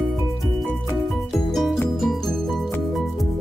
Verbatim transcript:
(no speech)